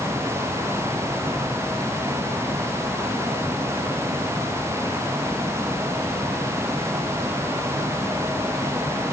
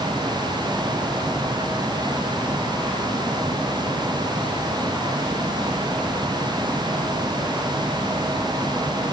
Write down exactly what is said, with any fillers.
(no speech)